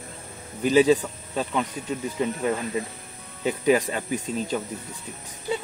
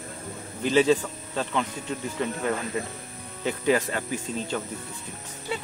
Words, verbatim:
villages that constitute these twenty-five hundred hectares apiece in each of these districts.